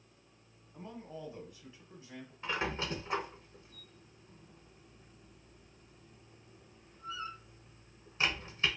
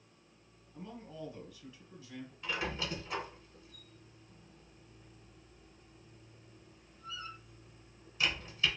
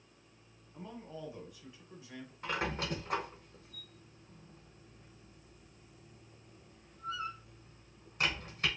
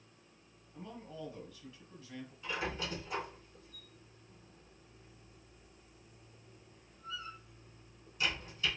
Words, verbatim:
Among all those who took example